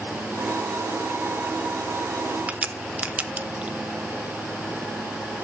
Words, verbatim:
(no speech)